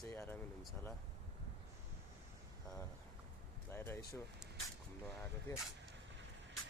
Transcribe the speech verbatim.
चाहिँ आरामै हुन्छ होला। बाहिर यसो घुम्नु आएको थियो,